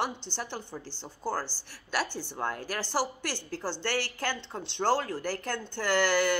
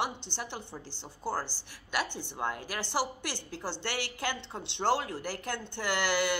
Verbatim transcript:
want to settle for this, of course. That is why they're so pissed, because they can't control you. They can't uh,